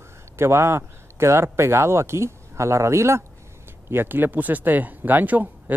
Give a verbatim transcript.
que va a quedar pegado aquí a la radila. Y aquí le puse este gancho.